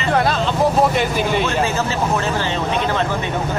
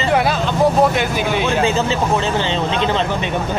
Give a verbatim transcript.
जो है ना अब वो बहुत तेज निकली है। बेगम ने पकोड़े बनाए हो, लेकिन हमारे पास बेगम तो